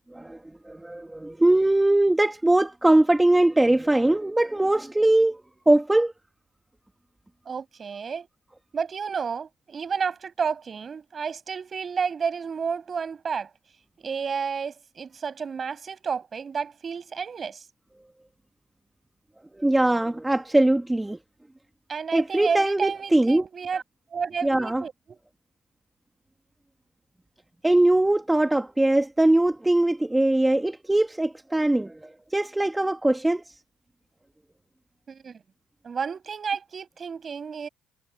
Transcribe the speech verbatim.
Hmm, that's both comforting and terrifying, but mostly hopeful. Okay. But you know, even after talking, I still feel like there is more to unpack. A I is it's such a massive topic that feels endless. Yeah, absolutely. And I think Every every time we time we think, think we have covered yeah, everything, a new thought appears, the new thing with A I, it keeps expanding, just like our questions. hmm, one thing I keep thinking is